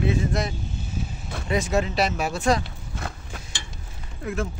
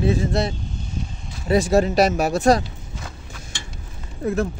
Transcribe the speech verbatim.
एकछिन चाहिँ रेस्ट गर्ने टाइम भएको छ एकदम